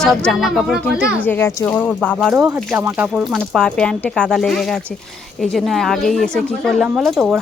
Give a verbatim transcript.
সব জামা কাপড় কিন্তু ভিজে গেছে, ওর বাবারও জামা কাপড় মানে পা প্যান্টে কাদা লেগে গেছে। এই জন্য আগেই এসে কি করলাম বলো তো, ওর